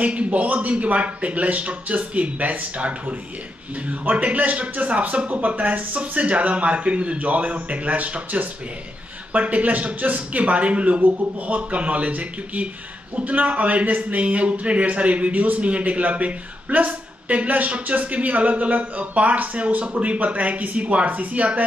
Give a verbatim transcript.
कि बहुत दिन के बाद टेक्ला स्ट्रक्चर्स की एक बैच स्टार्ट हो रही है और टेक्ला स्ट्रक्चर्स आप सबको पता है सबसे ज्यादा मार्केट में जो जॉब है वो टेक्ला स्ट्रक्चर्स पे है। पर टेक्ला स्ट्रक्चर्स के बारे में लोगों को बहुत कम नॉलेज है क्योंकि उतना अवेयरनेस नहीं है, उतने ढेर सारे वीडियोस नहीं है टेक्ला पे। प्लस टेक्ला स्ट्रक्चर्स के भी अलग अलग पार्ट्स हैं, वो सबको नहीं पता है। किसी को आरसीसी आता है,